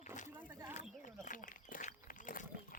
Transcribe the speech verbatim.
Picturean taga.